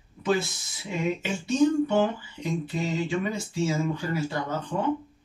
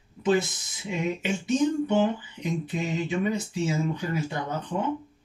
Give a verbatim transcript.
Pues eh, el tiempo en que yo me vestía de mujer en el trabajo